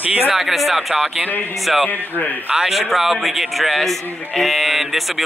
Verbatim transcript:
he's not gonna stop talking, so I should probably get dressed, and this will be